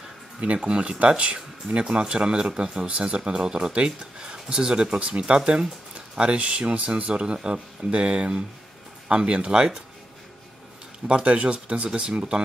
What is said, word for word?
Vine cu multitouch, vine cu un accelerometru pentru senzor pentru auto-rotate, un senzor de proximitate, are și un senzor de ambient light. În partea de jos putem să găsim butoanele